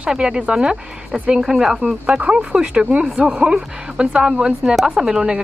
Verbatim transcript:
scheint wieder die Sonne. Deswegen können wir auf dem Balkon frühstücken, so rum. Und zwar haben wir uns eine Wassermelone